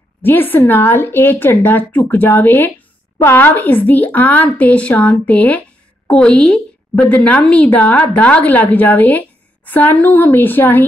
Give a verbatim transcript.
जिस नाल ये झंडा झुक जावे, भाव इसदी आन ते शान ते कोई बदनामी दा दाग लग जावे। सानू हमेशा ही